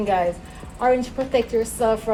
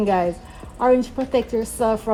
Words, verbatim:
Guys, orange protect yourself from